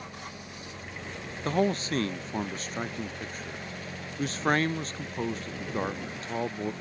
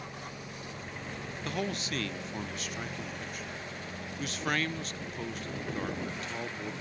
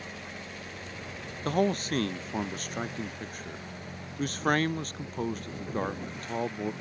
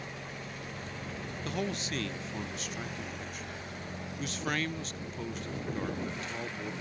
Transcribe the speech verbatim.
The whole scene formed a striking picture, whose frame was composed of a garden of tall